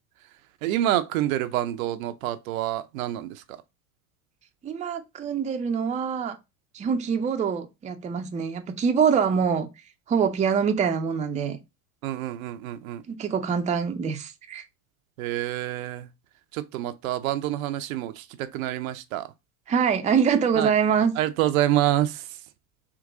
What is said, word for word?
え、今組んでるバンドのパートは何なんですか？今組んでるのは、基本キーボードをやってますね。やっぱキーボードはもう、ほぼピアノみたいなもんなんで、うんうんうんうん結構簡単です。うん。へえ。ちょっとまたバンドの話も聞きたくなりました。はい、ありがとうごはい。ざいます。ありがとうございます。